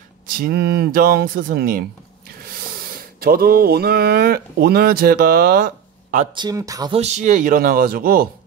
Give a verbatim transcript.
진정 스승님, 저도 오늘 오늘 제가 아침 다섯 시에 일어나가지고